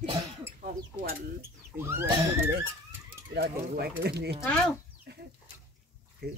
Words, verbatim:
ของกวนถึงกล้วยขึ้นเลยเราถึงกล้วยขึ้นนี่อ้าว